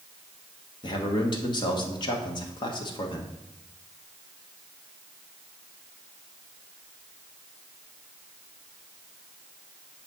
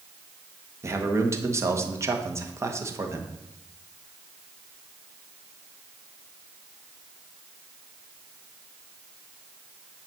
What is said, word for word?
They have a room to themselves and the chaplains have classes for them.